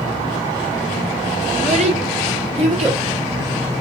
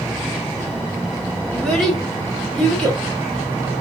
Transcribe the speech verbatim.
Ready? Here we go.